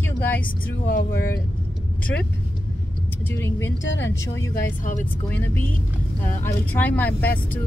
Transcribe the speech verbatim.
you guys through our trip during winter and show you guys how it's going to be. uh, I will try my best to